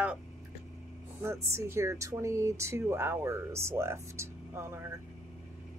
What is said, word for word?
about, let's see here, twenty-two hours left on our